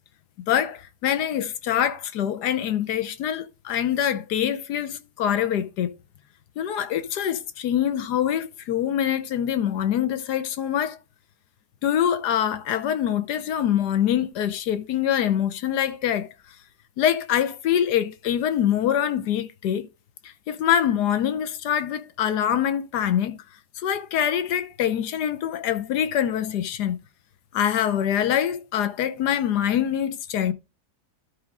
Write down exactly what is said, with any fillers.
But when I start slow and intentional and the day feels correlative, you know, it's a strange how a few minutes in the morning decide so much. Do you uh, ever notice your morning uh, shaping your emotion like that? Like I feel it even more on weekday. If my morning start with alarm and panic, so I carry that tension into every conversation. I have realized uh, that my mind needs change